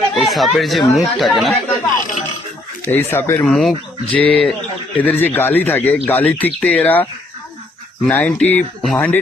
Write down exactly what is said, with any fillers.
এই সাপের যে মুখ থাকে না, এই সাপের মুখ যে এদের যে গালি থাকে, গালি থেকে এরা নাইনটি হান্ড্রেড